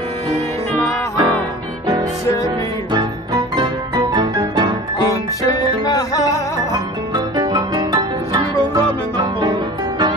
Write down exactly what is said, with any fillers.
My heart set me until my heart.